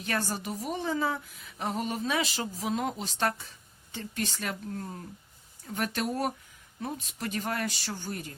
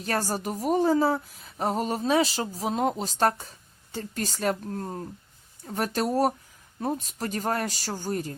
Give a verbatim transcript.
Я задоволена. Головне, щоб воно ось так після ВТО, ну, сподіваюся, що вирівняється.